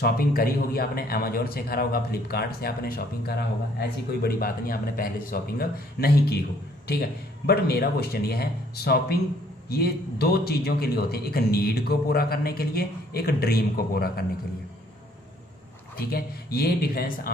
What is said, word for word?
Shopping करी होगी आपने, अमेजोन से करा होगा, फ्लिपकार्ट से आपने शॉपिंग करा होगा, ऐसी कोई बड़ी बात नहीं आपने पहले से शॉपिंग नहीं की हो, ठीक है। बट मेरा क्वेश्चन ये है, शॉपिंग ये दो चीज़ों के लिए होते हैं, एक नीड को पूरा करने के लिए, एक ड्रीम को पूरा करने के लिए, ठीक है। ये डिफरेंस